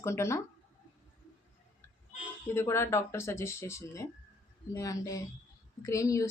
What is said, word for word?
అనుకుంటున్నా. ఇది కూడా డాక్టర్ సజెస్ట్ చేసింది, ఎందుకంటే క్రీమ్ యూస్